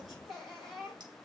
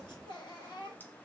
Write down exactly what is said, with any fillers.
(no speech)